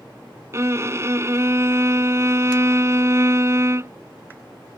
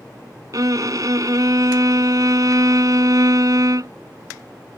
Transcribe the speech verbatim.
(no speech)